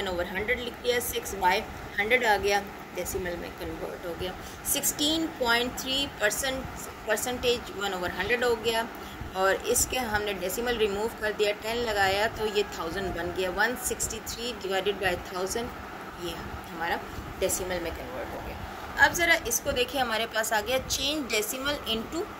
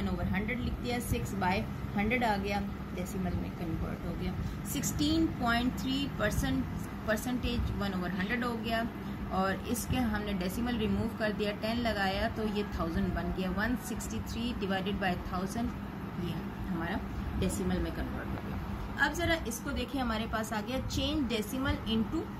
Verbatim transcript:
Over hundred लिख दिया, six by hundred आ गया, डेसिमल में कन्वर्ट हो गया। Sixteen point three percent percentage one over hundred हो गया और इसके हमने डेसिमल रिमूव कर दिया, टेन लगाया तो ये थाउजेंड बन गया। One sixty three divided by thousand ये हमारा डेसिमल में कन्वर्ट हो गया। अब ज़रा इसको देखिए, हमारे पास आ गया चेंज डेसिमल इनटू